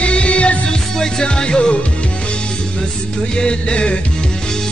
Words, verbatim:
ኢየሱስ ጌታዬ መስሎ የለ